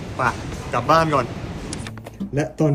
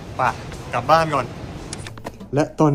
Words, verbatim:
ป่ะกลับบ้านก่อนและตอน